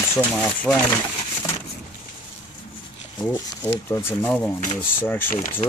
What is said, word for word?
So my friend, oh, oh, that's another one. There's actually three.